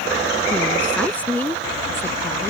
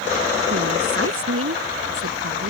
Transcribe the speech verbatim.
Precisely, said Polly.